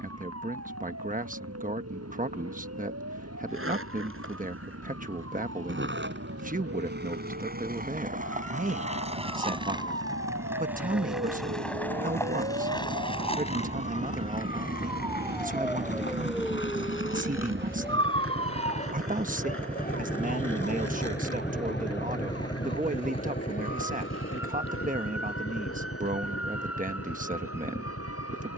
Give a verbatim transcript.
and their brinks by grass and garden produce that, had it not been for their perpetual babbling, few would have noticed that they were there. "Hey," said Otto, "but tell me, Lucy, how it was. You didn't tell my mother all about me, so I wanted to come. See thee, my slave. Art thou sick?" As the man in the mail shirt stepped toward little Otto, the boy leaped up from where he sat and caught the Baron about the knees. Grown, rather dandy set of men, with the